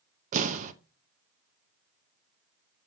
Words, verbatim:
(no speech)